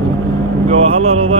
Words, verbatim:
Go hello